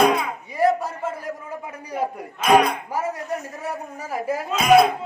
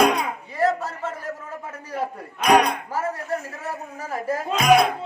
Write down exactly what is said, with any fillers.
ఏ పని పడలేకుండా పడని వస్తుంది మనం ఇద్దరు నిద్ర రాకుండా ఉన్నానంటే